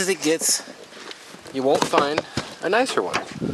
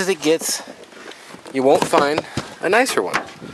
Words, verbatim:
as it gets, you won't find a nicer one.